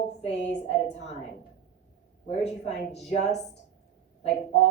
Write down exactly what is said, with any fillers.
phase at a time. Where would you find just like all